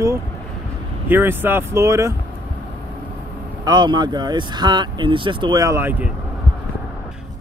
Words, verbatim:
here in South Florida. Oh my God, it's hot and it's just the way I like it.